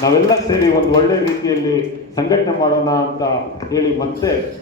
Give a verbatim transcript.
ನಾವೆಲ್ಲ ಸೇರಿ ಒಂದು ಒಳ್ಳೆ ರೀತಿಯಲ್ಲಿ ಸಂಘಟನೆ ಮಾಡೋಣ ಅಂತ ಹೇಳಿ ಮತ್ತೆ